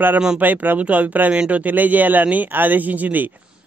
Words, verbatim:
ప్రారంభంపై ప్రభుత్వ అభిప్రాయం ఏంటో తెలియజేయాలని ఆదేశించింది.